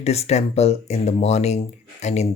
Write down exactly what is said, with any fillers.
this temple in the morning and in